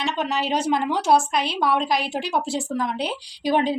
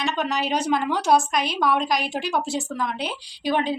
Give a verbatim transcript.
అన్నపూర్ణ ఈరోజు మనము దోసకాయ మామిడికాయ తోటి పప్పు చేసుకుందామండి. ఇదిగోండి